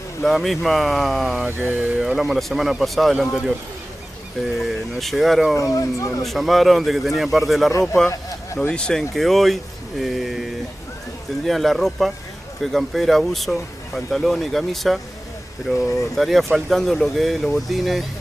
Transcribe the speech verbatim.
La misma que hablamos la semana pasada y la anterior. Eh, nos llegaron, nos llamaron de que tenían parte de la ropa, nos dicen que hoy eh, tendrían la ropa, que campera, buzo, pantalón y camisa, pero estaría faltando lo que es los botines.